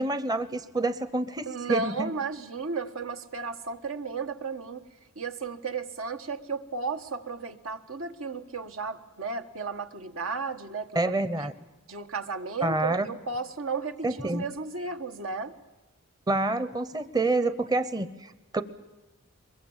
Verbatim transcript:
imaginava que isso pudesse acontecer, Não, né. imagina, foi uma superação tremenda para mim. E assim, interessante é que eu posso aproveitar tudo aquilo que eu já, né, pela maturidade, né, que eu É já vivi verdade. de um casamento, Claro, eu posso não repetir os certeza. mesmos erros, né. Claro, com certeza, porque assim,